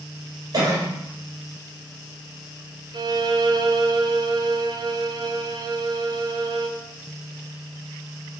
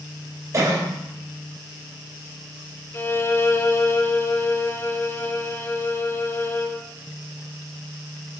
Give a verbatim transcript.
(no speech)